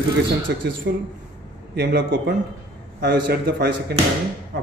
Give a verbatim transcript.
Verification successful. M lock opened. I have set the five second timing.